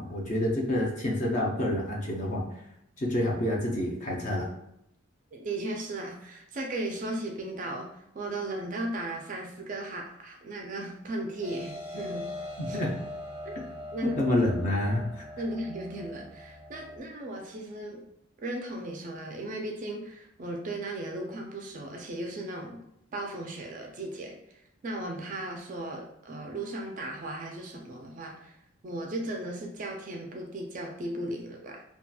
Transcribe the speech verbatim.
我觉得这个牵涉到个人安全的话，就最好不要自己开车了。的确是啊，再跟你说起冰岛，我都冷到打了三四个哈那个喷嚏耶，那么冷吗？那那有点冷。那那我其实认同你说的，因为毕竟我对那里的路况不熟，而且又是那种暴风雪的季节，那我很怕说呃路上打滑还是什么的话，我就真的是叫天不地叫地不灵了吧。